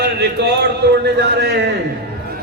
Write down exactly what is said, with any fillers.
Record तोड़ने जा रहे हैं।